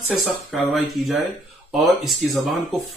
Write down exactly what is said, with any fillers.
से सख्त कार्रवाई की जाए और इसकी जबान को